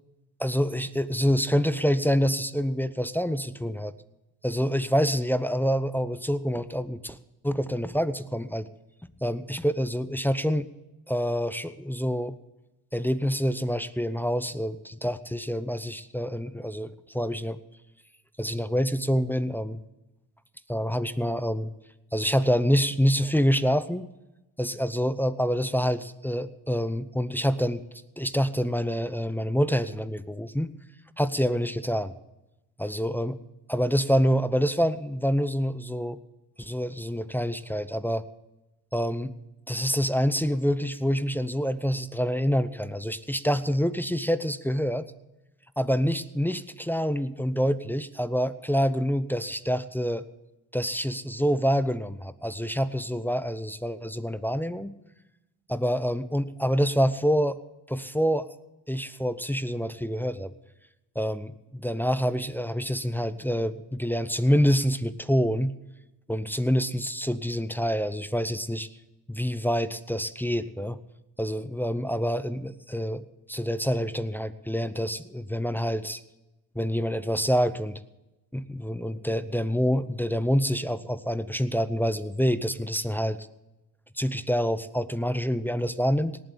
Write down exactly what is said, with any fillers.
Also, ich, also es könnte vielleicht sein, dass es irgendwie etwas damit zu tun hat. Also ich weiß es nicht, aber, aber, aber zurück, um auf, um zurück auf deine Frage zu kommen, halt, ähm, ich, bin- also ich hatte schon, äh, schon so Erlebnisse, zum Beispiel im Haus, äh, da dachte ich, ähm, als ich, äh, in, also vorher habe ich, noch, als ich nach Wales gezogen bin, ähm, äh, habe ich mal, ähm, also ich habe da nicht, nicht so viel geschlafen, das, also, äh, aber das war halt, äh, ähm, und ich habe dann, ich dachte, meine, äh, meine Mutter hätte nach mir gerufen, hat sie aber nicht getan. Also, ähm, aber das war nur, aber das war, war nur so, so, so, so eine Kleinigkeit, aber ähm, das ist das Einzige wirklich, wo ich mich an so etwas dran erinnern kann. Also ich, ich dachte wirklich, ich hätte es gehört, aber nicht, nicht klar und, und deutlich, aber klar genug, dass ich dachte, dass ich es so wahrgenommen habe. Also ich habe es so wahr, also es war so meine Wahrnehmung, aber, ähm, und, aber das war vor, bevor ich vor Psychosomatrie gehört habe. Ähm, danach habe ich, äh, habe ich das dann halt äh, gelernt, zumindest mit Ton und zumindest zu diesem Teil. Also ich weiß jetzt nicht, wie weit das geht, ne? Also, ähm, aber ähm, äh, zu der Zeit habe ich dann halt gelernt, dass wenn man halt, wenn jemand etwas sagt und, und, und der, der, Mo, der, der Mund sich auf, auf eine bestimmte Art und Weise bewegt, dass man das dann halt bezüglich darauf automatisch irgendwie anders wahrnimmt.